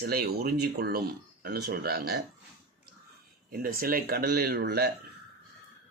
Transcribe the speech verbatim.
சிலை உறிஞ்சி கொள்ளும் என்று சொல்கிறாங்க. இந்த சிலை கடலில் உள்ள